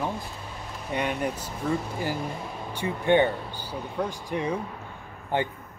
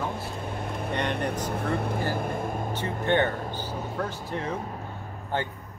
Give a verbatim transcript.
and it's grouped in two pairs. So the first two, I